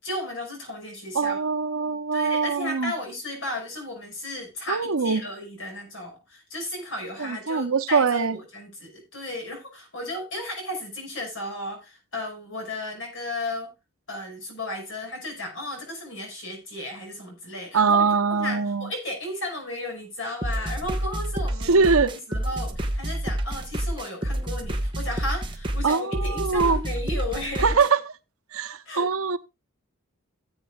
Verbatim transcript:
就我们都是同一间学校，对，而且他大哦，我一岁半，就是我们是差一届嗯，而已的那种，就幸好有哇，他，就这样很不错带着我哎。这样子，对，然后我就因为他一开始进去的时候，呃，我的那个呃 supervisor 他就讲，哦，这个是你的学姐还是什么之类，然后我就问他，我哦，一点印象都没有，你知道吗？然后过后是我们回去的是，时候，他就讲，哦，其实我有看过你，我讲哈，我讲我一点印象都哦，没有哎，哦，